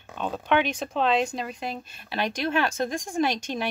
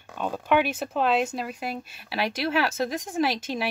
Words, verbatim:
all the party supplies and everything. And I do have, so this is a nineteen